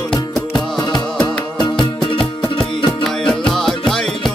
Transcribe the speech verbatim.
(no speech)